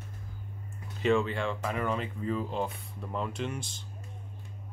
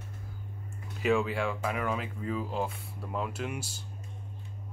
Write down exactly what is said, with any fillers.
Here we have a panoramic view of the mountains.